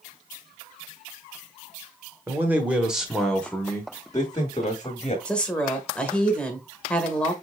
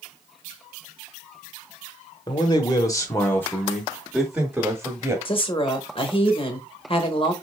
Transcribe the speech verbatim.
And when they wave a smile for me, they think that I forget. Sisera, a heathen, having lost